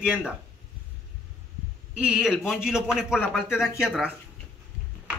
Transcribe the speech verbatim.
tienda. Y el bungee lo pones por la parte de aquí atrás.